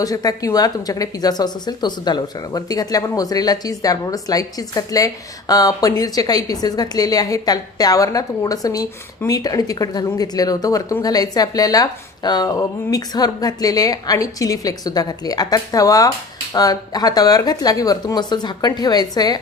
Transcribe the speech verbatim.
लावू शकता किंवा तुमच्याकडे पिझ्झा सॉस असेल तो सुद्धा लावू शकता. वरती घातले आपण मोझरेला चीज, त्याबरोबर स्लाइस चीज घातले, पनीरचे काही पीसेस घातलेले आहेत. त्या त्यावर ना थोडंसं मी मीठ आणि तिखट घालून घेतलेलं होतं. वरतून घालायचं आपल्याला मिक्स हर्ब घातलेले आणि चिली फ्लेक्स सुद्धा घातले. आता तवा हा तव्यावर घातला की वरतून मस्त झाकण ठेवायचं आहे